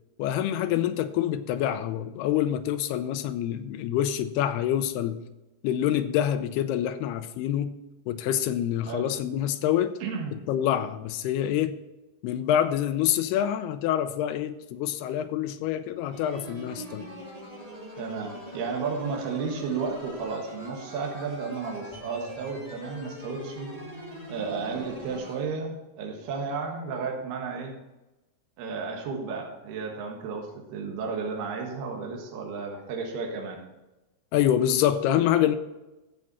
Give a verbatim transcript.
واهم حاجه ان انت تكون بتتابعها برضه. اول ما توصل مثلا الوش بتاعها يوصل للون الذهبي كده اللي احنا عارفينه، وتحس ان خلاص انها استوت، بتطلعها. بس هي ايه، من بعد نص ساعه هتعرف بقى ايه، تبص عليها كل شويه كده هتعرف انها استوت. تمام، يعني برضه ما اخليش الوقت وخلاص، من نص ساعه كده ابدا ان انا ابص اه استوت تمام ما استوتش. آه، اقلب فيها شويه الفها يعني لغايه ما انا ايه، آه، اشوف بقى هي تمام كده وصلت للدرجه اللي انا عايزها ولا لسه، ولا محتاجه شويه كمان. ايوه بالظبط، اهم حاجه